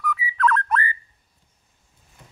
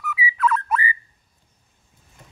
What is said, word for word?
(no speech)